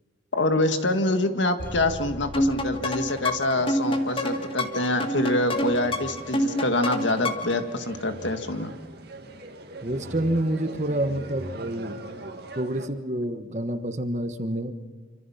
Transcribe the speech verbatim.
और western music में आप क्या सुनना पसंद करते हैं? जैसे कैसा सॉन्ग पसंद करते हैं, या फिर कोई आर्टिस्ट जिसका गाना आप ज़्यादा बेहद पसंद करते हैं सुनना? वेस्टर्न में मुझे थोड़ा मतलब प्रोग्रेसिव गाना पसंद है सुनने।